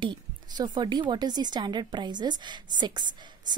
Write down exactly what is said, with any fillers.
D. So for D, what is the standard price is six. So